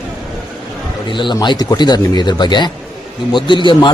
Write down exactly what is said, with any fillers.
ನೋಡಿ, ಇಲ್ಲೆಲ್ಲ ಮಾಹಿತಿ ಕೊಟ್ಟಿದ್ದಾರೆ ನಿಮಗೆ ಇದ್ರ ಬಗ್ಗೆ. ನೀವು ಮೊದಲಿಗೆ